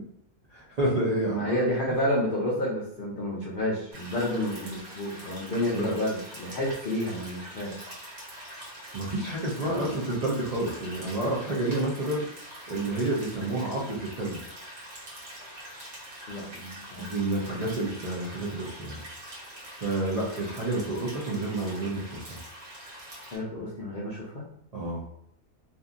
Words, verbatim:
ايه يا ما عم؟ هي دي حاجة فعلا بتبرز لك، بس انت ما بتشوفهاش، البرد ما بتشوفوش، يعني الدنيا كلها برد، بتحس بيها يعني مش فاهم. مفيش حاجة اسمها عطلة البرد خالص، يعني أنا أعرف حاجة ليها مثلا اللي هي بيسموها عطلة التلج. لا. من الحاجات اللي بتدرس يعني. فلا الحاجة اللي بتقرصك من غير ما أقول لك مثلا. حاجة بتقرصني من غير ما اشوفها؟ اه